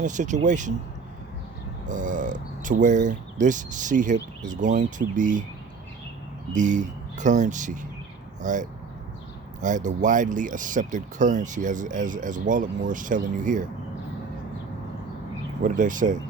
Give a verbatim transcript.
a situation uh, to where this C H I P is going to be the currency, all right? All right, the widely accepted currency, as as as Walletmore is telling you here. What did they say?